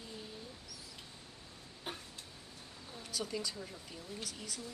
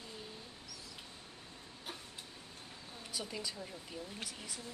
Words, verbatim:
So things hurt her feelings easily?